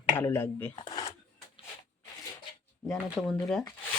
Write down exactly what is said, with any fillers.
ভালো লাগবে। জানো তো বন্ধুরা,